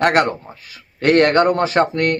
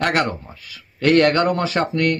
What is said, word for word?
এগারো মাস। এই এগারো মাসে আপনি